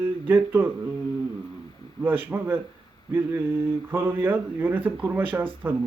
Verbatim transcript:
gettolaşma ve bir kolonyal yönetim kurma şansı tanımıyor.